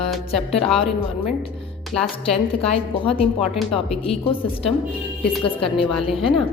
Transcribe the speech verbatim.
Chapter our environment class tenth का एक बहुत इंपॉर्टेंट टॉपिक इकोसिस्टम डिस्कस करने वाले हैं ना।